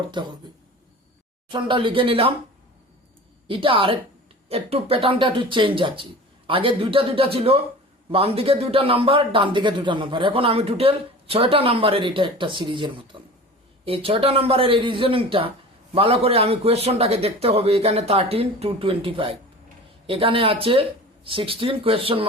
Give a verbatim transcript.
করতে হবে। অপশনটা লিখে নিলাম। এটা আরেক একটু প্যাটার্নটা একটু চেঞ্জ আছে। আগে দুইটা দুইটা ছিল, বাম দিকে দুইটা নাম্বার, ডান দিকে দুইটা নাম্বার। এখন আমি টোটাল ছয়টা নাম্বারের এটা একটা সিরিজের মতন। এই ছয়টা নাম্বারের এই রিজনিংটা ভালো করে আমি কোয়েশ্চনটাকে দেখতে হবে। এখানে থার্টিন টু টোয়েন্টি ফাইভ, এখানে আছে সিক্সটিন কোয়েশ্চন